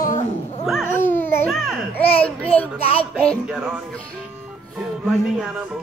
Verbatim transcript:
Get on your feet, like the animals.